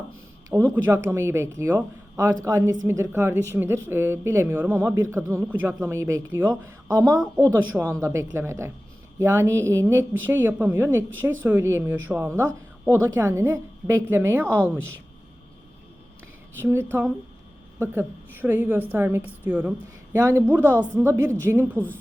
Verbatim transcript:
onu kucaklamayı bekliyor. Artık annesi midir, kardeşi midir e, bilemiyorum ama bir kadın onu kucaklamayı bekliyor. Ama o da şu anda beklemede. Yani e, net bir şey yapamıyor, net bir şey söyleyemiyor şu anda. O da kendini beklemeye almış. Şimdi tam bakın şurayı göstermek istiyorum. Yani burada aslında bir cenin pozisyonu